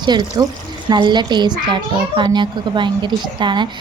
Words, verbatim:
ചെടുത്തു. നല്ല ടേസ്റ്റ് ആട്ടോ. ഹാനിയാക്കൊക്കെ ഭയങ്കര ഇഷ്ടമാണ്.